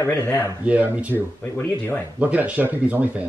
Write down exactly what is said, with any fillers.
Get rid of them. Yeah, me too. Wait, what are you doing? Looking at Chef Pee Pee's OnlyFans.